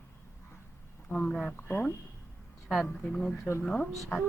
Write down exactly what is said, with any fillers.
আমরা এখন সাত দিনের জন্য সাত